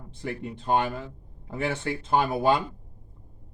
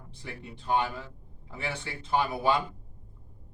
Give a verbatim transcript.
selecting timer. I'm going to select timer one.